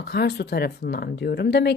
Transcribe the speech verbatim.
akarsu tarafından diyorum. Demek